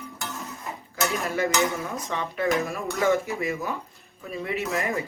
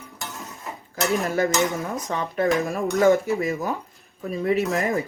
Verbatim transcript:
கறி நல்லா வேகணும், சாஃப்டாக வேகணும், உள்ள வரைக்கும் வேகும். கொஞ்சம் மீடியமாகவே வச்சு